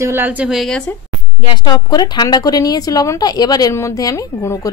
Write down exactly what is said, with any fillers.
লালচে হয়ে গেছে। গ্যাসটা অফ করে ঠান্ডা করে নিয়েছি লবণটা। এবার এর মধ্যে আমি গুঁড়ো করে